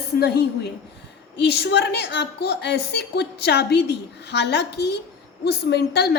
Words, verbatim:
नहीं हुए। ईश्वर ने आपको ऐसी कुछ चाबी दी, हालांकि उस मेंटल